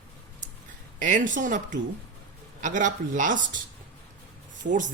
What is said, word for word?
and so on up to, अगर आप last force